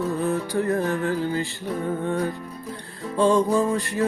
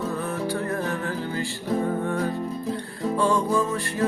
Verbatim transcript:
toya vermişler. Ağlamış